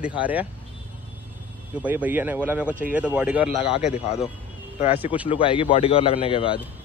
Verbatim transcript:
दिखा रहे हैं कि भाई भैया ने बोला मेरे को चाहिए तो बॉडीगार्ड लगा के दिखा दो, तो ऐसी कुछ लुक आएगी बॉडीगार्ड लगने के बाद।